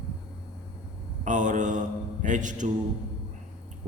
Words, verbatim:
और H two